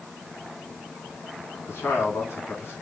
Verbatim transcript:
The child also got